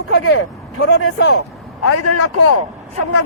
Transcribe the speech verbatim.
행복하게 결혼해서 아이들 낳고 성남